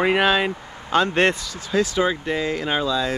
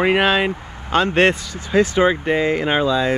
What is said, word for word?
forty-nine on this historic day in our lives.